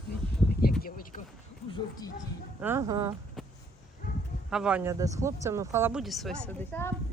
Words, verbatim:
Як дівчинка у жовтій тій. Ага. А Ваня де з хлопцями в халабуді свої сидить?